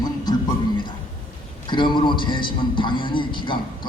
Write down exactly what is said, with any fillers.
불법입니다. 그러므로 재심은 당연히 기각